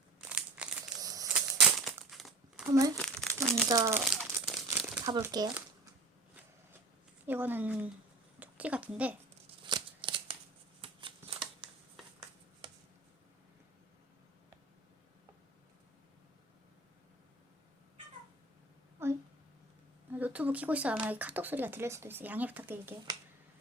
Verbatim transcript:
홈을 먼저 봐볼게요. 이거는 쪽지 같은데 어이? 노트북 켜고 있어. 아마 카톡 소리가 들릴 수도 있어요. 양해 부탁드릴게요.